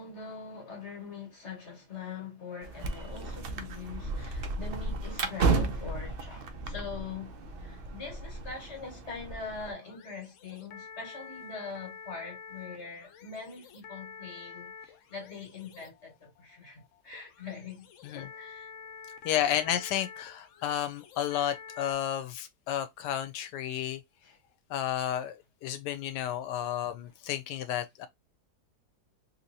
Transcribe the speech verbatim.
Although other meats such as lamb, pork, and will also be used, the meat is ground or chopped. So this discussion is kind of interesting, especially the part where many people claim that they invented the burger, right? Mhm. Yeah, and I think um, a lot of uh, country uh, has been, you know, um, thinking that